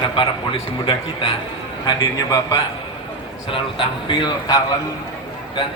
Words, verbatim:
Para polisi muda kita, hadirnya Bapak selalu tampil kalem dan